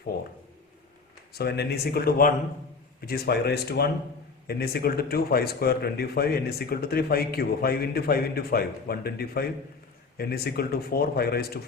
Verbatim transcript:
four. So when n is equal to one, which is five raised to one, n is equal to two, five square twenty-five, n is equal to three, five cube, five into five into five, one hundred twenty-five, n is equal to four, five raised to